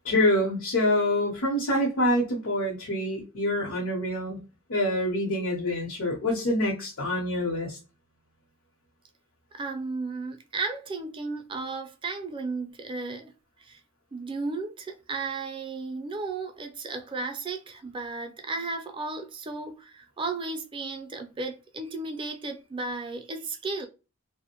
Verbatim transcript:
True. So, from sci fi to poetry, you're on a real uh, reading adventure. What's the next on your list? Um, I'm thinking of Tangling uh, Dune. I know it's a classic, but I have also always been a bit intimidated by its scale.